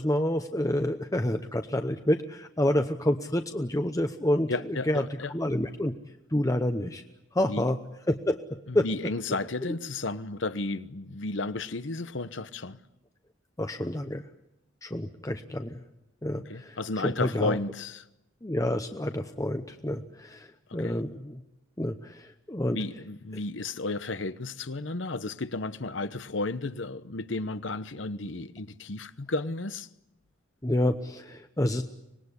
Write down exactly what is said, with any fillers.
mal auf, äh, du kannst leider nicht mit, aber dafür kommt Fritz und Josef und Ja, ja, ja, Gerd, die ja. kommen alle mit und du leider nicht. Ha, Wie ha. wie eng seid ihr denn zusammen oder wie wie lang besteht diese Freundschaft schon? Ach, schon lange, schon recht lange, ja. Okay, also 'n Schon 'n alter paar Jahre. Freund. Ja, ist 'n alter Freund, ne? Okay. Ähm, ne? Und Wie wie ist euer Verhältnis zueinander? Also, es gibt ja manchmal alte Freunde, da mit denen man gar nicht in die in die Tiefe gegangen ist. Ja, also